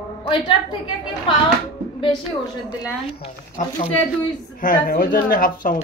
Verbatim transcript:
ওইটার থেকে কি পাও বেশি ওষুধ দিলেন? হ্যাঁ, ওইজন্য হাফ চামচ।